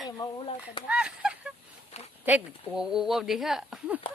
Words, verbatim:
Maulaw ka na. Ted, wow, wow, diha.